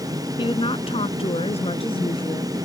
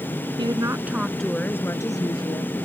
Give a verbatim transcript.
He did not talk to her as much as usual.